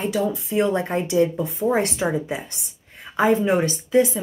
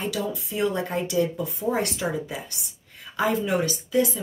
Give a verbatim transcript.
I don't feel like I did before I started this. I've noticed this in